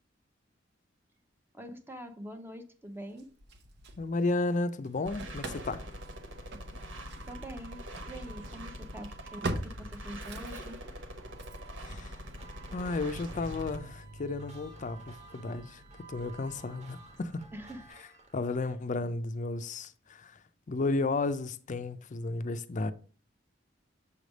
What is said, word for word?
Oi, Gustavo, boa noite, tudo bem? Oi, Mariana, tudo bom? Como é que você tá? Tô bem. E aí, como que você tá? O que o que você fez hoje? Ah, hoje eu tava querendo voltar pra faculdade, que eu tô meio cansado. Tava lembrando dos meus gloriosos tempos da universidade.